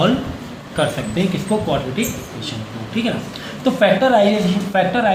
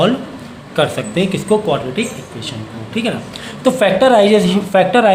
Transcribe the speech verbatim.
Solve कर सकते हैं किसको, क्वाड्रेटिक इक्वेशन को, ठीक है ना। तो फैक्टराइजेशन फैक्टर